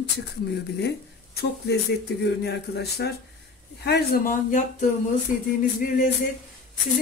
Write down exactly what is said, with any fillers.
çıkmıyor bile. Çok lezzetli görünüyor arkadaşlar. Her zaman yaptığımız, yediğimiz bir lezzet. Sizin